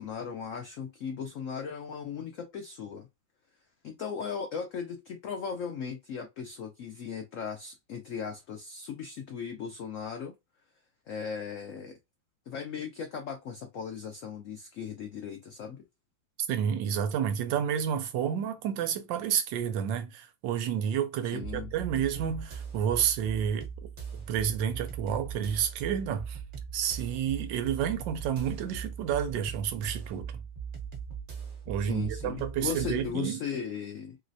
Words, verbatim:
Bolsonaro acham que Bolsonaro é uma única pessoa. Então, eu, eu acredito que provavelmente a pessoa que vier para, entre aspas, substituir Bolsonaro é, vai meio que acabar com essa polarização de esquerda e direita, sabe? Sim, exatamente. E da mesma forma acontece para a esquerda, né? Hoje em dia eu creio que Sim, até mesmo você, o presidente atual, que é de esquerda, se ele vai encontrar muita dificuldade de achar um substituto. Hoje em sim, dia dá sim. para Você, perceber que você,